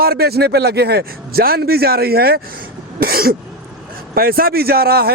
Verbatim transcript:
और बेचने पे लगे हैं, जान भी जा रही है, पैसा भी जा रहा है।